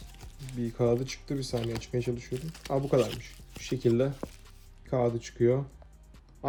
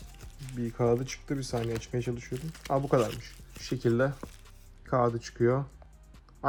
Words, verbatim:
Bir kağıdı çıktı, bir saniye açmaya çalışıyorum. Aa, bu kadarmış. Bu şekilde kağıdı çıkıyor.